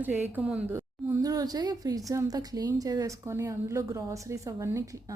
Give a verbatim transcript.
చేయకముందు ముందు రోజే ఫ్రిడ్జ్ అంతా క్లీన్ చేసేసుకొని అందులో గ్రాసరీస్ అవన్నీ